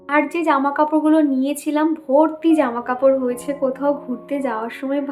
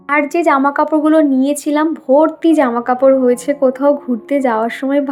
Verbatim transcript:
আর যে জামা কাপড়গুলো নিয়েছিলাম ভর্তি জামা কাপড় হয়েছে, কোথাও ঘুরতে যাওয়ার সময়